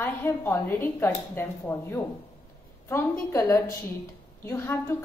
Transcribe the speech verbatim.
I have already cut them for you. From the colored sheet, you have to